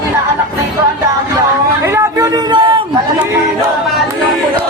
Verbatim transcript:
Inaanak na ito ang dami. I love you, Ninong! Ninong!